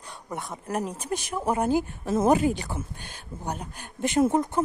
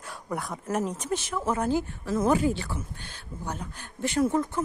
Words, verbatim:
والاخر انني نتمشى وراني نوري لكم فوالا باش نقول لكم